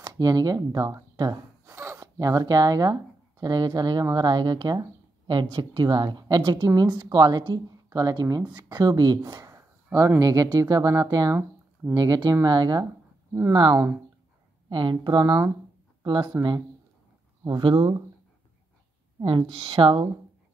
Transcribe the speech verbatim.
यानी कि डॉक्टर। यहाँ पर क्या आएगा, चलेगा चलेगा मगर आएगा क्या, एडजेक्टिव आ गया। Adjective means quality, quality means खूबी। और नेगेटिव का बनाते हैं हम, नेगेटिव में आएगा नाउन एंड प्रोनाउन प्लस में विल एंड शैल